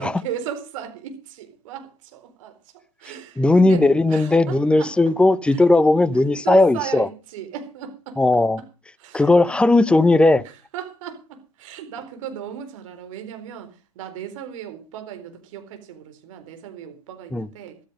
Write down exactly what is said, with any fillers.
계속 쌓이지. 맞아, 맞아. 눈이 근데 내리는데 눈을 쓸고 뒤돌아보면 눈이 또 쌓여 있어. 쌓여있지. 어, 그걸 하루 종일 해. 나 그거 너무 잘 알아. 왜냐면 나 네 살 위에 오빠가 있는데 기억할지 모르지만 네 살 위에 오빠가 응, 있는데